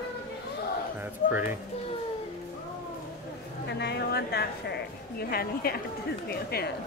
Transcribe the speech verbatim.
That's pretty. And I want that shirt. You had me at Disneyland.